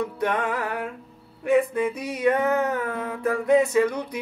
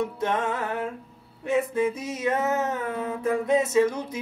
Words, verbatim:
Tal vez de día, tal vez el último.